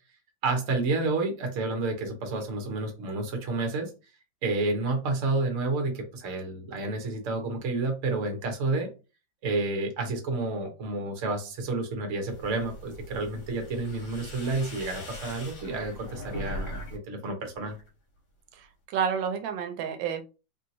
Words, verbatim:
Hasta el día de hoy, estoy hablando de que eso pasó hace más o menos como unos ocho meses, eh, no ha pasado de nuevo de que, pues, haya haya necesitado como que ayuda, pero en caso de, eh, así es como como se va se solucionaría ese problema, pues, de que realmente ya tienen mi número celular y si llegara a pasar algo, pues, ya contestaría mi teléfono personal. Claro, lógicamente. Eh